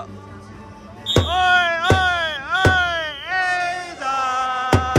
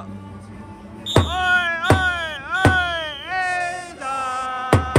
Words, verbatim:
Oi, oi, oi, Ada!